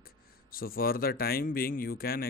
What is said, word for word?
So for the time being, you can